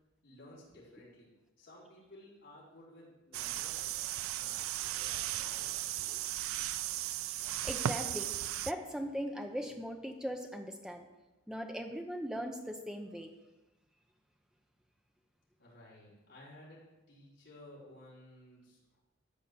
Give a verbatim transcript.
learns differently. Some people are good with numbers and they are bad with creativity. Exactly. That's something I wish more teachers understand. Not everyone learns the same way. Right. I had a teacher once